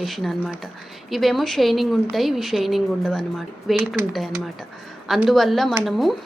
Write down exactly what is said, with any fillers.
Combination అనమాట. ఇవేమో shining ఉంటాయి, ఇవి షైనింగ్ ఉండవు అనమాట, వెయిట్ ఉంటాయి అన్నమాట. అందువల్ల మనము